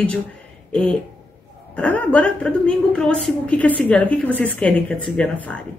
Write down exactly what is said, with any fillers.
vídeo é, para agora, para domingo próximo, o que, que a cigana, o que, que vocês querem que a cigana fale?